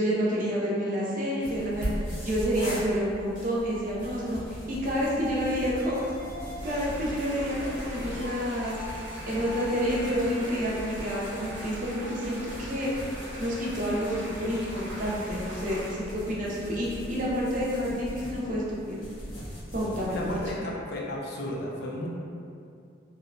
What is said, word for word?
yo no quería verme la serie, yo sería pero un montón y decía no, no, y cada vez que yo la veía como, cada vez que yo la veía como en otra serie, yo sentía que me quedaba como triste porque siento que nos quitó algo muy importante, no sé, ¿qué opinas tú? Y, y la parte de Cardi B no fue estúpida. La parte de Cardi fue absurda, fue muy